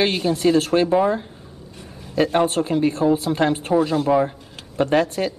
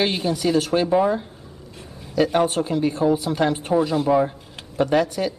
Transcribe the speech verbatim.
Here you can see the sway bar. It also can be called sometimes torsion bar, but that's it.